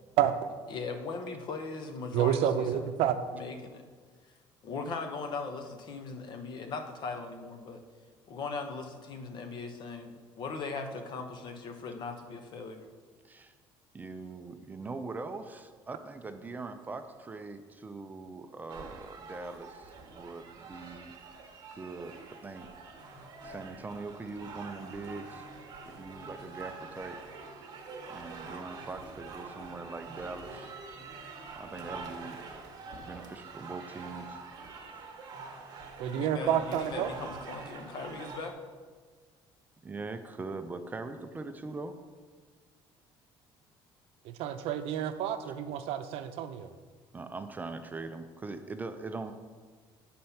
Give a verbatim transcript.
Yeah, if Wemby plays, majority of the season, making it. We're kind of going down the list of teams in the N B A, not the title anymore, but we're going down the list of teams in the N B A saying, what do they have to accomplish next year for it not to be a failure? You you know what else? I think a De'Aaron Fox trade to uh, Dallas would be good. I think San Antonio could use one of them bigs. If you use like a gaffer type, and De'Aaron Fox could go somewhere like Dallas. I think that would be beneficial for both teams. Wait, De'Aaron Fox trying to go? Kyrie gets back? Yeah, it could, but Kyrie could play the two though. They trying to trade De'Aaron Fox, or he wants out of San Antonio? No, I'm trying to trade him because it, it it don't